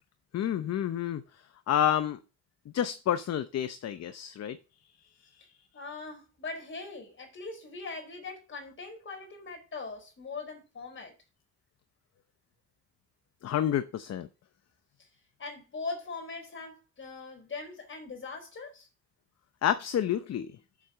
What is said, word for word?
Hmm, hmm, hmm. Um, just personal taste, I guess, right? Uh, but hey, at least we agree that content quality matters more than format. Hundred percent. And both formats have uh, gems and disasters. Absolutely.